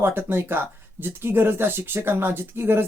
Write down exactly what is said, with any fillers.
वाटत नाही का? जितकी गरज त्या शिक्षकांना, जितकी गरज